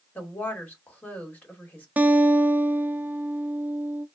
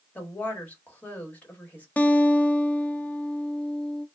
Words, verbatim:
The waters closed over his